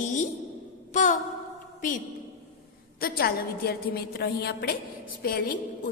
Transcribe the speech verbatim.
પ પીપ। તો ચાલો વિદ્યાર્થી મિત્રો અહીં આપણે સ્પેલિંગ